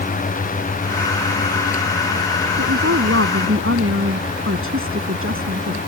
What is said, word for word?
But we don't love of the unknown artistic adjustment of